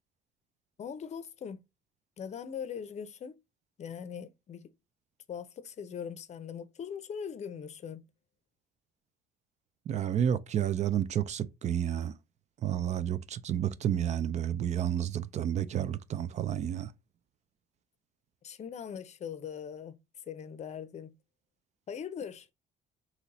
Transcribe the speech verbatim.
Ne oldu dostum? Neden böyle üzgünsün? Yani bir tuhaflık seziyorum sende. Mutsuz musun, üzgün müsün? Ya yok ya canım çok sıkkın ya. Vallahi çok sıkkın. Bıktım yani böyle bu yalnızlıktan, bekarlıktan falan ya. Şimdi anlaşıldı senin derdin. Hayırdır?